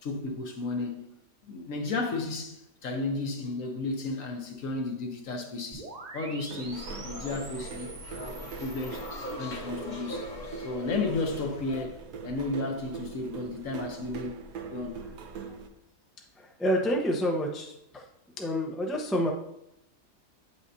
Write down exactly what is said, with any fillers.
took people's money. Nigeria faces challenges in regulating and securing the digital spaces. All these things, Nigeria faces uh, problems when it comes to this. So let me just stop here. I know you have things to say because the time has really gone. Yeah, thank you so much. Um, I'll just sum up